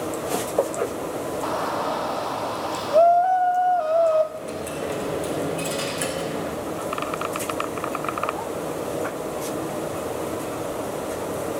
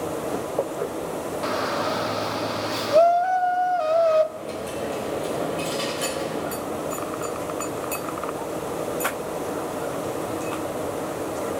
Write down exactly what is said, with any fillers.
(no speech)